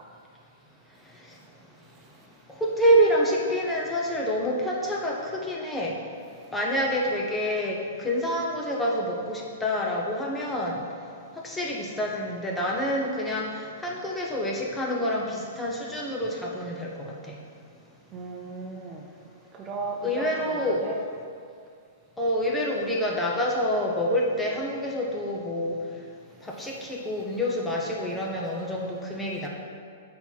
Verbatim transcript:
호텔비랑 식비는 사실 너무 편차가 크긴 해. 만약에 되게 근사한 곳에 가서 먹고 싶다라고 하면 확실히 비싸지는데 나는 그냥 한국에서 외식하는 거랑 비슷한 수준으로 잡으면 될 것 같아. 음, 그러, 의외로 어, 의외로 우리가 나가서 먹을 때 한국에서도 뭐 밥 시키고 음료수 마시고 이러면 어느 정도 금액이 나.